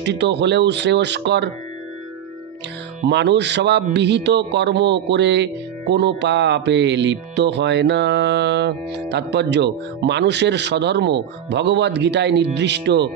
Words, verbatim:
অনুষ্ঠিত হলেও শ্রেয়স্কর। মানুষ স্বভাব বিহিত কর্ম করে কোনো পাপে লিপ্ত হয় না। তাৎপর্য, মানুষের স্বধর্ম ভগবদ্গীতায় নির্দিষ্ট